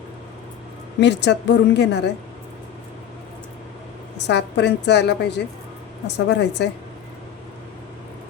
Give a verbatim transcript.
मिरच्यात भरून घेणार आहे. असं आतपर्यंत जायला पाहिजे असं भरायचं आहे.